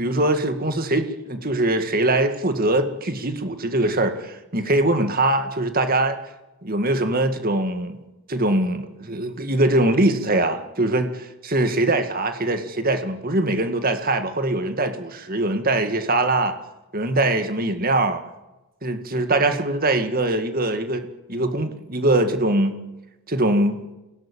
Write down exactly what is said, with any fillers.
比如说是公司谁就是谁来负责具体组织这个事儿，你可以问问他，就是大家有没有什么这种这种呃一个这种 list 呀，就是说是谁带啥，谁带谁带什么，不是每个人都带菜吧，或者有人带主食，有人带一些沙拉，有人带什么饮料。呃，就是大家是不是在一个一个一个一个公一个这种这种